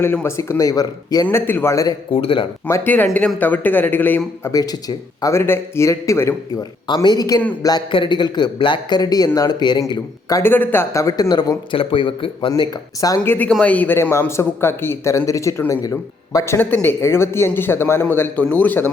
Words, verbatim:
ിലും വസിക്കുന്ന ഇവർ എണ്ണത്തിൽ വളരെ കൂടുതലാണ്. മറ്റ് രണ്ടിനം തവിട്ട് കരടികളെയും അപേക്ഷിച്ച് അവരുടെ ഇരട്ടി വരും ഇവർ. അമേരിക്കൻ ബ്ലാക്ക് കരടികൾക്ക് ബ്ലാക്ക് കരടി എന്നാണ് പേരെങ്കിലും കടുകടുത്ത തവിട്ട് നിറവും ചിലപ്പോൾ ഇവക്ക് വന്നേക്കാം. സാങ്കേതികമായി ഇവരെ മാംസബുക്കാക്കി തരംതിരിച്ചിട്ടുണ്ടെങ്കിലും ഭക്ഷണത്തിന്റെ എഴുപത്തിയഞ്ച് ശതമാനം മുതൽ തൊണ്ണൂറ് ശതമാനം